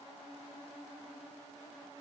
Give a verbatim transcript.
(no speech)